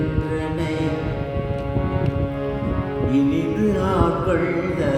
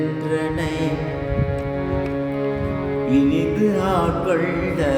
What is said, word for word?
இனிது ஆட்கொள்ள